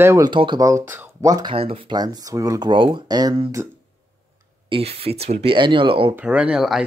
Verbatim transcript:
Today we'll talk about what kind of plants we will grow and if it will be annual or perennial. I